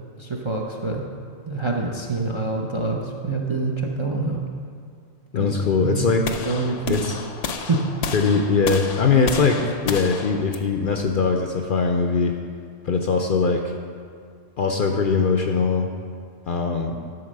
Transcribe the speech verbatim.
Mister Fox, but I haven't seen Isle of Dogs. We have to check that one out. That one's cool. It's like, it's pretty, yeah. I mean, it's like, yeah, if you, if you mess with dogs, it's a fire movie, but it's also like, also pretty emotional. Um,